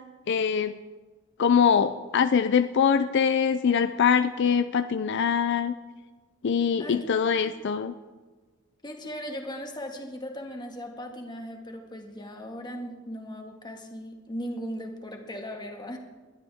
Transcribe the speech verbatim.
eh, como hacer deportes, ir al parque, patinar y, Ay, y qué, todo esto. qué chévere. Yo cuando estaba chiquita también hacía patinaje, pero pues ya ahora no hago casi ningún deporte, la verdad.